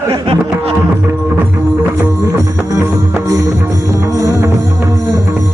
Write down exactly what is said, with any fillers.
(no speech)